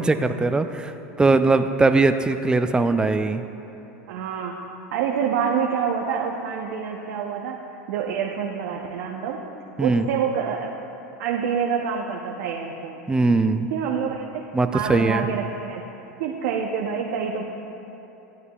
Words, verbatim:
पीछे करते रहो तो मतलब तभी अच्छी क्लियर साउंड आएगी। हाँ अरे फिर बाद में क्या हुआ था उस आंटी ने, क्या हुआ था जो ईयरफोन्स लगाते हैं ना हम लोग, हम्म उससे वो अंटीने का काम करता था ईयरफोन, हम्म कि हम लोग ऐसे बात तो हाथ सही लगा है। के रखते हैं कि कहीं पे भाई कहीं तो